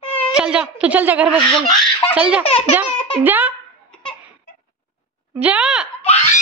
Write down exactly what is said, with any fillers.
चल जा, तू चल जा घर में से, चल चल जा जा जा जा।